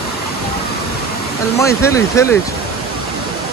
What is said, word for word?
الماء ثلج ثلج.